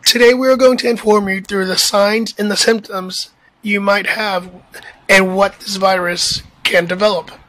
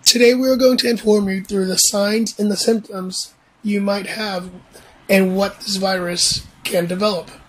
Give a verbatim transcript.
Today we are going to inform you through the signs and the symptoms you might have and what this virus can develop.